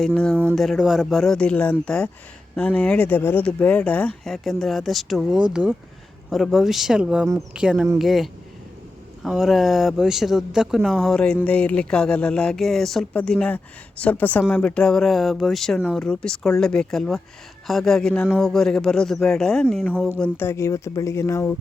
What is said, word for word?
ಇನ್ನು ಒಂದೆರಡು ವಾರ ಬರೋದಿಲ್ಲ ಅಂತ ನಾನು ಹೇಳಿದೆ, ಬರೋದು ಬೇಡ, ಯಾಕೆಂದರೆ ಆದಷ್ಟು ಓದು, ಅವರ ಭವಿಷ್ಯ ಅಲ್ವಾ ಮುಖ್ಯ ನಮಗೆ. ಅವರ ಭವಿಷ್ಯದ ಉದ್ದಕ್ಕೂ ನಾವು ಅವರ ಹಿಂದೆ ಇರಲಿಕ್ಕಾಗಲ್ಲಲ್ಲ. ಹಾಗೆ ಸ್ವಲ್ಪ ದಿನ ಸ್ವಲ್ಪ ಸಮಯ ಬಿಟ್ಟರೆ ಅವರ ಭವಿಷ್ಯವನ್ನು ಅವರು ರೂಪಿಸ್ಕೊಳ್ಳೇಬೇಕಲ್ವ. ಹಾಗಾಗಿ ನಾನು ಹೋಗೋವರೆಗೆ ಬರೋದು ಬೇಡ, ನೀನು ಹೋಗು ಅಂತಾಗಿ ಇವತ್ತು ಬೆಳಿಗ್ಗೆ ನಾವು